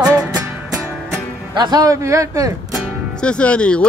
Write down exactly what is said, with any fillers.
Ya saben, mi gente. Sí, sí,